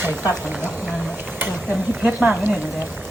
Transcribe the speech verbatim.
ใส่ตัดเลยแล้วนะแต่มันที่เพชรมากเลยเนี่ยเลย